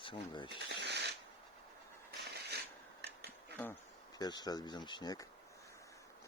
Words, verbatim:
Są wejść. O, pierwszy raz widzą śnieg.